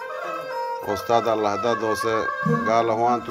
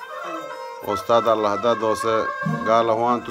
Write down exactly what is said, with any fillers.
استاد الله دا دوسه قال هو انتو